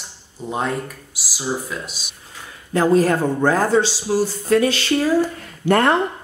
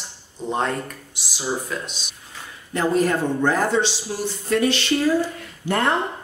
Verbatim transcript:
like surface. Now we have a rather smooth finish here. Now